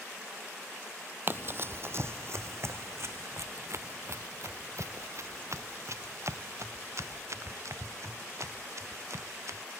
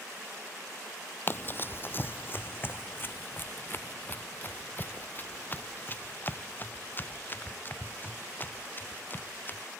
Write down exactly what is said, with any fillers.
(no speech)